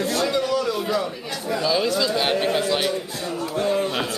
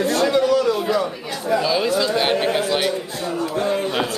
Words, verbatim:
If you leave it alone, it'll grow. I always feel bad because, like,